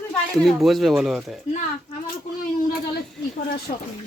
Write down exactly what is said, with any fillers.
তুমি বসবে বলো ওতে। না আমার কোনো নোংরা জলে ই করার শখ নেই।